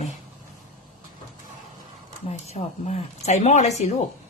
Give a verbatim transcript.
มาชอบมากใส่หม้อเลยสิลูก